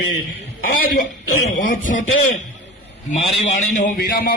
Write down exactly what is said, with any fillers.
આજ વાત સાથે મારી વાણીને હું વિરામ